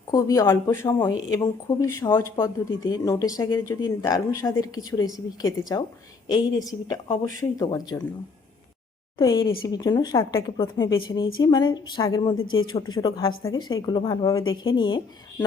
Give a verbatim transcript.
খুবই অল্প সময়ে এবং খুবই সহজ পদ্ধতিতে নোটে শাকের যদি দারুণ স্বাদের কিছু রেসিপি খেতে চাও, এই রেসিপিটা অবশ্যই তোমার জন্য। তো এই রেসিপির জন্য শাকটাকে প্রথমে বেছে নিয়েছি, মানে শাকের মধ্যে যে ছোট ছোট ঘাস থাকে সেইগুলো ভালোভাবে দেখে নিয়ে